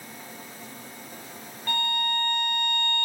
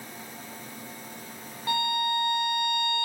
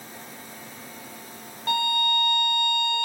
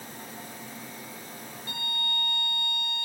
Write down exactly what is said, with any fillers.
(no speech)